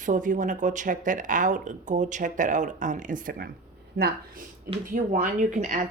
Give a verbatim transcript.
So if you want to go check that out, go check that out on Instagram. Now, if you want, you can add